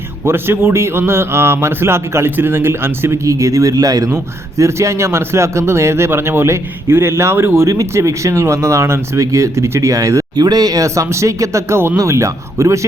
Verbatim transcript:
കുറച്ചുകൂടി ഒന്ന് മനസ്സിലാക്കി കളിച്ചിരുന്നെങ്കിൽ അൻസിബയ്ക്ക് ഈ ഗതി വരില്ലായിരുന്നു. തീർച്ചയായും ഞാൻ മനസ്സിലാക്കുന്നത് നേരത്തെ പറഞ്ഞ പോലെ ഇവരെല്ലാവരും ഒരുമിച്ച് എവിക്ഷനിൽ വന്നതാണ് അൻസിബയ്ക്ക് തിരിച്ചടിയായത്. ഇവിടെ സംശയിക്കത്തക്ക ഒന്നുമില്ല. ഒരുപക്ഷെ